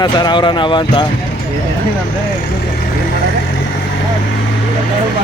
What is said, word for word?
sir ಅವರ ನಾವ ಅಂತ